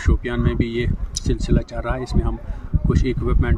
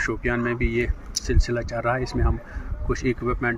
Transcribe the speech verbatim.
शोपियान में भी ये सिलसिला चल रहा है। इसमें हम कुछ इक्विपमेंट